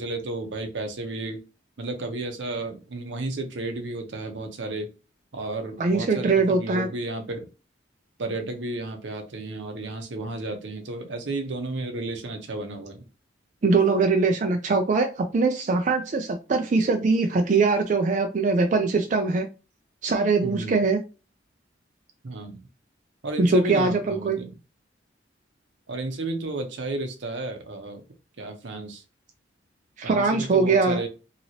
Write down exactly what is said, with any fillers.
चले तो भाई पैसे भी मतलब कभी ऐसा वहीं से ट्रेड भी होता है बहुत सारे, और वहीं बहुत से सारे ट्रेड मतलब होता है। लोग भी यहाँ पे, पर्यटक भी यहाँ पे आते हैं और यहाँ से वहाँ जाते हैं, तो ऐसे ही दोनों में रिलेशन अच्छा बना हुआ है। दोनों में रिलेशन अच्छा हुआ है। अपने साठ से सत्तर फीसदी हथियार जो है, अपने वेपन सिस्टम है, सारे रूस के हम्म। हैं। हाँ, और इनसे जो भी कि ना आज अपन अ, कोई। मतलब और इनसे भी तो अच्छा ही रिश्ता है, अ, क्या फ्रांस, फ्रांस से भी फ्रांस हो तो बहुत गया। सारे